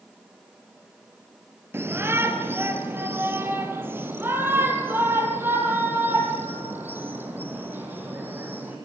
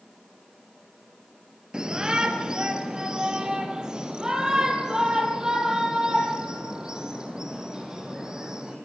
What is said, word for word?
(no speech)